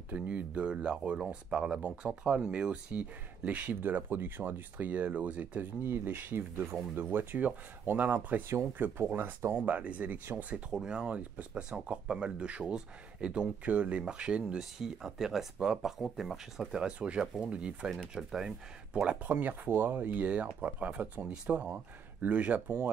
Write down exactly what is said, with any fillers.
tenu de la relance par la Banque centrale, mais aussi les chiffres de la production industrielle aux États-Unis, les chiffres de vente de voitures. On a l'impression que pour l'instant, bah, les élections, c'est trop loin, il peut se passer encore pas mal de choses, et donc euh, les marchés ne s'y intéressent pas. Par contre, les marchés s'intéressent au Japon, nous dit le Financial Times. Pour la première fois hier, pour la première fois de son histoire, hein, le Japon